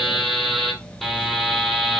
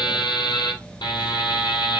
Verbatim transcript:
(no speech)